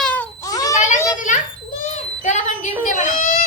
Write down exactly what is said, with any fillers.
काय लागतं तुला? त्याला पण गिफ्ट दे मला.